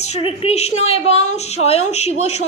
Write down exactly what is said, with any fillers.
শ্রীকৃষ্ণ এবং স্বয়ং শিব